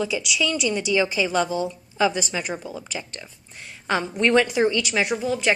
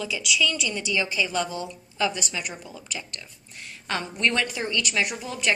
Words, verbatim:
look at changing the D O K level of this measurable objective. Um, we went through each measurable objective